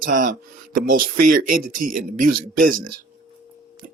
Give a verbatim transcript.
time the most feared entity in the music business.